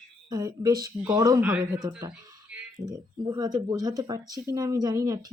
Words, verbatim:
বেশ গরম হবে ভেতরটা। যে বোঝাতে বোঝাতে পারছি কি না আমি জানি না ঠিক।